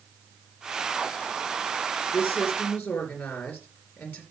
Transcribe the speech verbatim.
This system was organized into